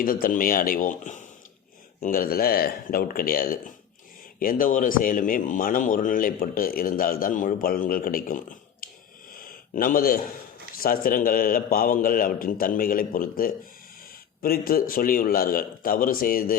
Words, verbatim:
இதத்தன்மையை அடைவோம் ங்கிறதுல டவுட் கிடையாது. எந்த ஒரு செயலுமே மனம் ஒருநிலைப்பட்டு இருந்தால்தான் முழு பலன்கள் கிடைக்கும். நமது சாஸ்திரங்களில் பாவங்கள் அவற்றின் தன்மைகளை பொறுத்து பிரித்து சொல்லியுள்ளார்கள். தவறு செய்து